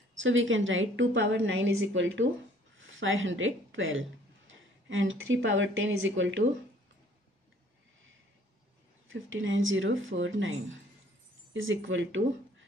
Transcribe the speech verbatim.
So we can write two power nine is equal to five hundred twelve and three power ten is equal to fifty-nine thousand forty-nine is equal to